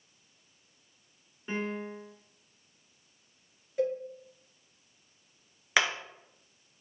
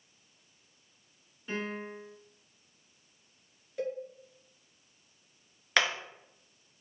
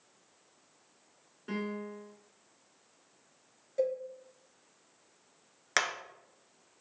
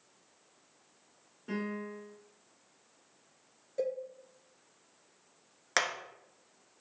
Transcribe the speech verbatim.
(no speech)